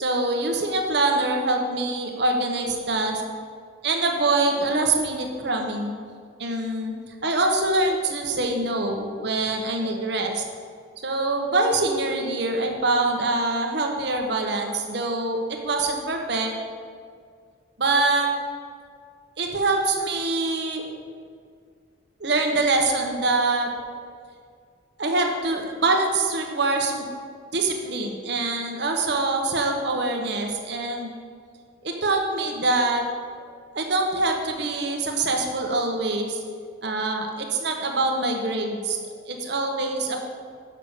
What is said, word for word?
So using a planner helped me organize tasks and avoid a last minute cramming. And I also learned to say no when I need rest. So by senior year, I found a healthier balance, though it wasn't perfect, but it helps me learn the lesson that I have to balance requires discipline and also self-awareness, and it taught me that I don't have to be successful always. Uh, it's not about my grades. It's always a